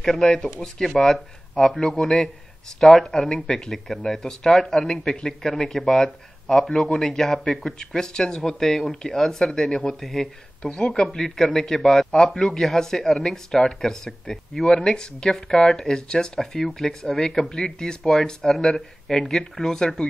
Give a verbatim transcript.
करना है तो उसके बाद आप लोगों ने स्टार्ट अर्निंग पे क्लिक करना है। तो स्टार्ट अर्निंग पे क्लिक करने के बाद आप लोगों ने यहाँ पे कुछ क्वेश्चंस होते हैं, उनके आंसर देने होते हैं। तो वो कंप्लीट करने के बाद आप लोग यहाँ से अर्निंग स्टार्ट कर सकते हैं। Your next gift card is just a few clicks away. Complete these points earner and get closer to